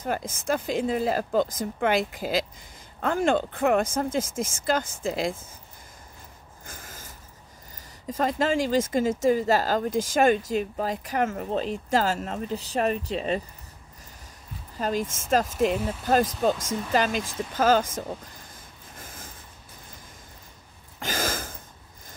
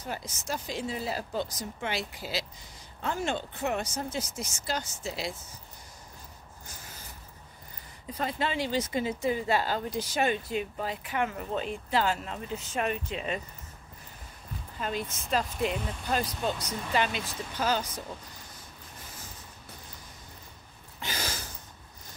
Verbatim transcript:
Right, stuff it in the letterbox and break it. I'm not cross, I'm just disgusted. If I'd known he was going to do that, I would have showed you by camera what he'd done. I would have showed you how he'd stuffed it in the post box and damaged the parcel.